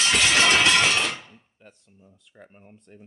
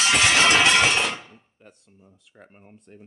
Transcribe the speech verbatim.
That's some uh, scrap metal I'm saving.